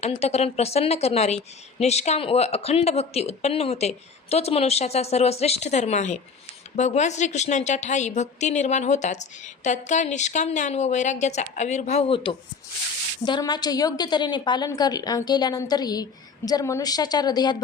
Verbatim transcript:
अंतःकरण प्रसन्न करणारी निष्काम व अखंड भक्ती उत्पन्न होते. तोच मनुष्याचा सर्वश्रेष्ठ धर्म आहे. भगवान श्रीकृष्णांच्या ठायी भक्ती निर्माण होताच तत्काळ निष्काम ज्ञान व वैराग्याचा आविर्भाव होतो. धर्माचे योग्य तऱ्हेने पालन कर केल्यानंतरही जर मनुष्याच्या हृदयात